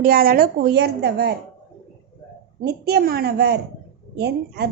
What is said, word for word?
முடியாத அளவுக்கு உயர்ந்தவர், நித்தியமானவர், என்